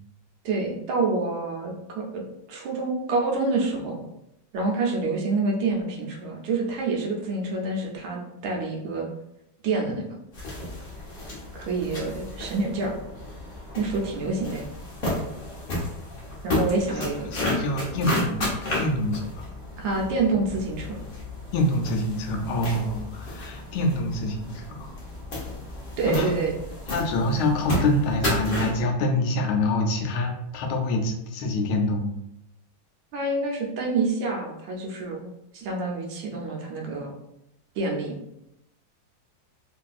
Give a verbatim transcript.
对，到我高呃初中、高中的时候，然后开始流行那个电瓶车，就是它也是个自行车，但是它带了一个电的那个，可以省点劲儿。那时候挺流行的，然后我也想要一个。叫电动电动车啊，电动自行车。电动自行车哦，电动自行车。对对对。它主要是要靠蹬来发力，它只要蹬一下，然后其他它都会自自己电动。它应该是蹬一下，它就是相当于启动了它那个电力。